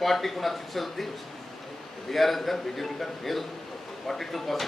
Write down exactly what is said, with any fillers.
పార్టీకి ఉన్న శిక్ష ఉంది, బీఆర్ఎస్ కానీ బీజేపీ కానీ లేదు. Forty two percent